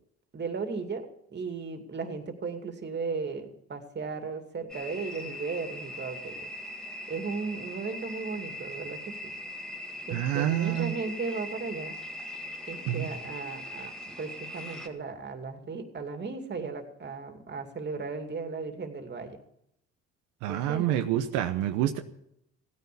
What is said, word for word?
de la orilla y la gente puede inclusive pasear cerca de ellos y verlos y todo aquello. Es un, un evento muy bonito, de verdad que sí. Este, mucha Ah, gente va para allá, este, a, a- a- precisamente a la, a la, ri- a la misa y a, la- a- a celebrar el Día de la Virgen del Valle. Qué ah, me pena. gusta, me gusta.